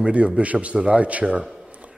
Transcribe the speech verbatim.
Committee of Bishops that I chair